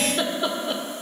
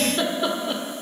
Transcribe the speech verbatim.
(no speech)